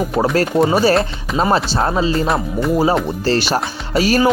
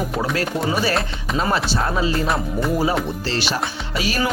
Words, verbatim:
ಕೊಡಬೇಕು ಅನ್ನೋದೇ ನಮ್ಮ ಚಾನಲ್ಲಿನ ಮೂಲ ಉದ್ದೇಶ. ಇನ್ನು